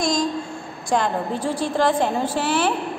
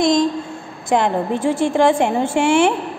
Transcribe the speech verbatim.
ચાલો બીજું ચિત્ર શેનું છે?